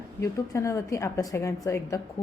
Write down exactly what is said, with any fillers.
YouTube चॅनलवरती आपल्या सगळ्यांचं एकदा खूप